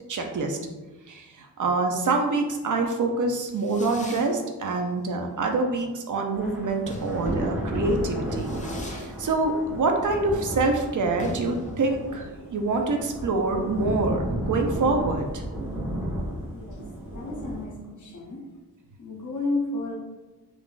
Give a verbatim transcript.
checklist. Uh, some weeks I focus more on rest, and uh, other weeks on movement or uh, creativity. So, what kind of self care do you think you want to explore more going forward? Yes, that is a nice question. Going for